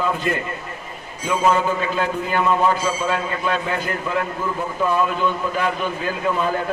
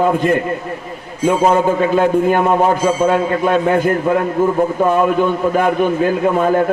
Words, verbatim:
આવશે. લોકોને તો કેટલાય દુનિયામાં વોટ્સઅપ ભરે, કેટલાય મેસેજ ભરે, ગુરુ ભક્તો આવજો, પધારજો, વેલકમ હાલે.